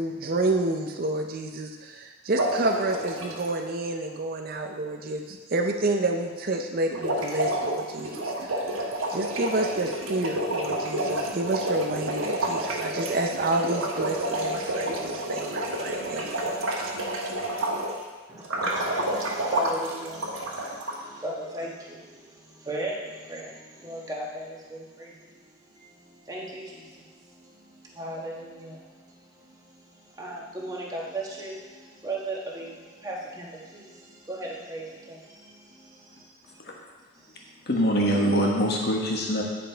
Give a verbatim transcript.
dreams, Lord Jesus. Just cover us as we're going in and going out, Lord Jesus. Everything that we touch, let it be blessed, Lord Jesus. Just give us your spirit, Lord Jesus. Give us your way, Lord Jesus. I just ask all these blessings in your precious name. Father, thank you for every prayer, Lord God, that has been prayed. Thank you, Jesus. Hallelujah. Uh, good morning. God bless you. Brother, I mean, Pastor Campbell, please go ahead and pray if you can. Good morning, everyone. Most gracious and